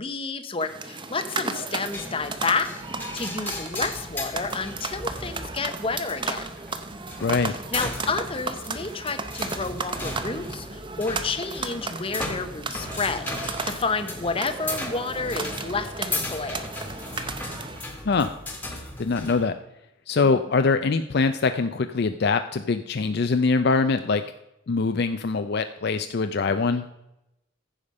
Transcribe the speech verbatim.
leaves or let some stems die back to use less water until things get wetter again. Right. Now others may try to grow longer roots or change where their roots spread to find whatever water is left in the soil. Huh. Did not know that. So are there any plants that can quickly adapt to big changes in the environment, like moving from a wet place to a dry one?